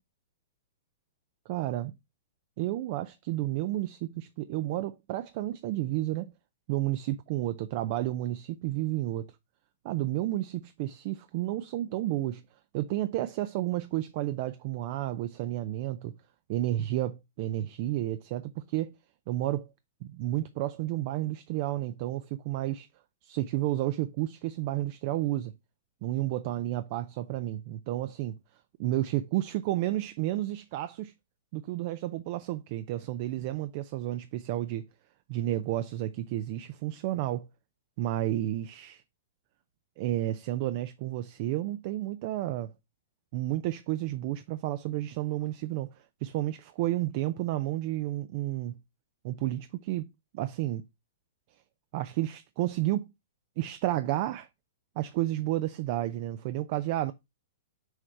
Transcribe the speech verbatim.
Cara, eu acho que do meu município, espe- eu moro praticamente na divisa, né? Do meu município com outro. Eu trabalho em um município e vivo em outro. Ah, do meu município específico não são tão boas. Eu tenho até acesso a algumas coisas de qualidade, como água, e saneamento, energia, energia e etcétera, porque eu moro muito próximo de um bairro industrial, né? Então eu fico mais suscetível a usar os recursos que esse bairro industrial usa. Não iam botar uma linha à parte só para mim. Então, assim, meus recursos ficam menos, menos escassos do que o do resto da população, porque a intenção deles é manter essa zona especial de, de negócios aqui que existe funcional. Mas, é, sendo honesto com você, eu não tenho muita, muitas coisas boas para falar sobre a gestão do meu município, não. Principalmente que ficou aí um tempo na mão de um, um, um político que, assim, acho que ele conseguiu estragar as coisas boas da cidade, né? Não foi nem o caso de, ah,